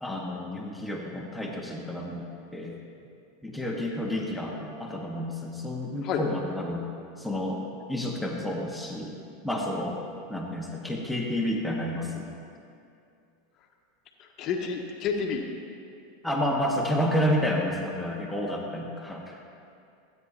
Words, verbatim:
あの、日本企業とかも退去したりとかになって、で、結構結構元気があったと思うんですよ。そういうはい。頃まで多分、その、飲食店もそうですし、まあその、なんていうんですか、K、ケーティーブイ ってわかります？ ケーティー、ケーティービー。あ、まあまあ、そう、キャバクラみたいなお店とかが結構多かったりとか、